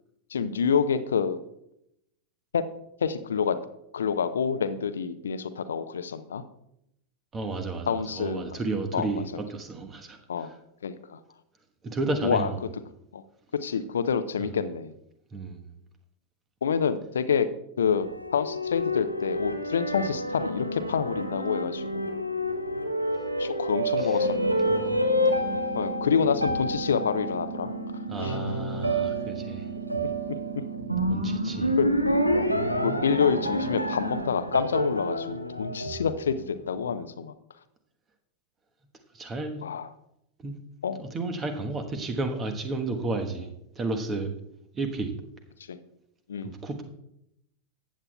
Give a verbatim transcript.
지금 뉴욕에 그 캣, 캣이 글로 가, 글로 가고 랜들이 미네소타 가고 그랬었나? 어, 맞아, 맞아, 맞아. 어, 맞아. 타운스 둘이, 어, 어 둘이 맞아. 바뀌었어. 어, 맞아. 어 그러니까 근데 둘 다 잘해. 와 어. 그것도 어 그치 그거대로 음, 재밌겠네. 음. 보면은 되게 그 타운스 트레이드 될 때 오 프랜차이즈 스타를 이렇게 팔아버린다고 해가지고 쇼크 엄청 먹었었는데 어, 그리고 나선 돈치치가 바로 일어나더라. 아, 그지. 돈치치. 그 뭐 일요일 점심에 밥 먹다가 깜짝 놀라가지고 돈치치가 트레이드 됐다고 하면서 막 잘, 와, 음, 어? 어떻게 보면 잘 간 것 같아. 지금, 아, 지금도 그거 알지. 댈러스 일 픽. 그치. 음, 쿠,